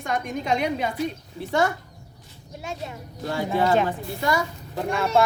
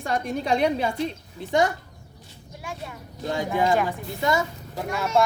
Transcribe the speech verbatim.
Saat ini kalian masih bisa belajar, belajar, belajar. Masih bisa bernapas.